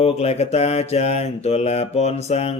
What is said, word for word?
กและกตาจางตัวละปอนสัง